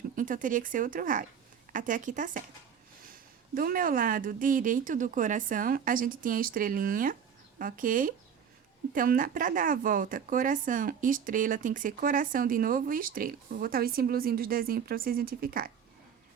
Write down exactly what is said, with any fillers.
Então, teria que ser outro raio. Até aqui tá certo. Do meu lado direito do coração, a gente tinha estrelinha, ok? Então, para dar a volta, coração e estrela, tem que ser coração de novo e estrela. Vou botar os símbolozinhos dos desenhos para vocês identificarem.